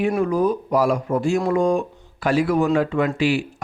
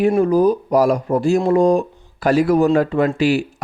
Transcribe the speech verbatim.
దీనులు వాళ్ళ హృదయములో కలిగి ఉన్నటువంటి